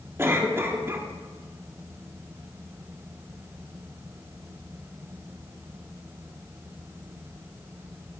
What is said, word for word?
(no speech)